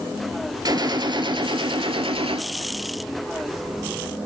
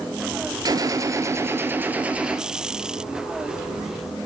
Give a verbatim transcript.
(no speech)